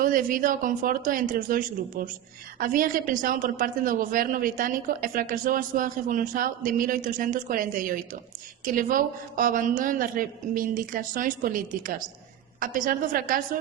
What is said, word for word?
debido ao conforto entre os dois grupos. Había represión por parte do goberno británico e fracasou a súa revolución de mil oitocentos cuarenta e oito, que levou ao abandono das reivindicacións políticas. A pesar do fracaso,